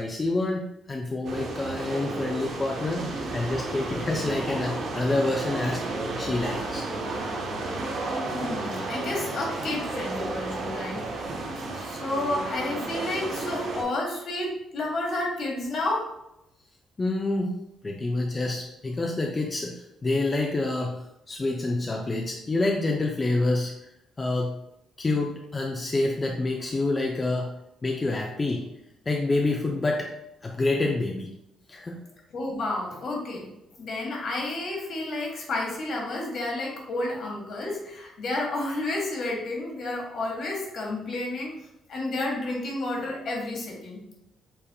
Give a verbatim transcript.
spicy one, and for my kind friendly partner, I'll just take it as like an another version as she likes. I guess a kid friendly version, right? So I feel like so all sweet lovers are kids now. Mm, pretty much yes, because the kids they like uh, sweets and chocolates. You like gentle flavors, uh, cute and safe that makes you like uh, make you happy, like baby food, but upgraded baby. Oh wow, okay. Then I feel like spicy lovers, they are like old uncles. They are always sweating, they are always complaining, and they are drinking water every second.